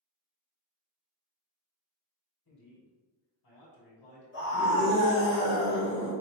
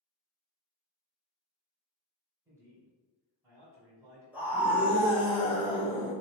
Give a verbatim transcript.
Indeed. I ought to reply to